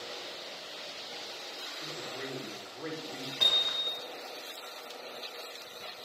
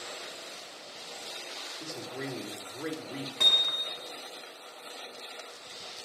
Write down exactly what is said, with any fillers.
This is bringing a great reach.